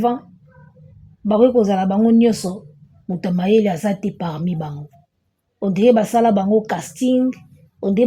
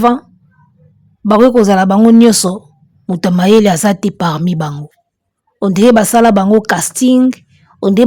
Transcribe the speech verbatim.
bakoki kozala bango nyonso moto mayele azate parmi bango. On dirait basala bango casting, on dirait